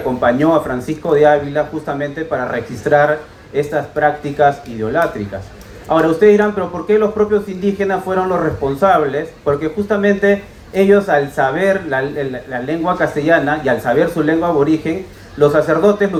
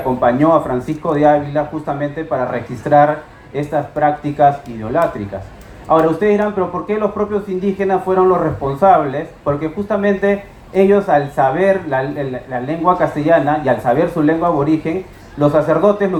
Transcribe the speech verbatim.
Acompañó a Francisco de Ávila justamente para registrar estas prácticas idolátricas. Ahora ustedes dirán, pero ¿por qué los propios indígenas fueron los responsables? Porque justamente ellos, al saber la, la, la lengua castellana y al saber su lengua aborigen, los sacerdotes